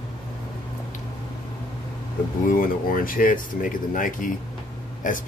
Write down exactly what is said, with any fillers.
the blue and the orange hits to make it the Nike S